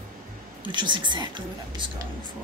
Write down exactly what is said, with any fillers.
which was exactly what I was going for.